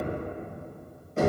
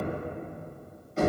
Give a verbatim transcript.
(no speech)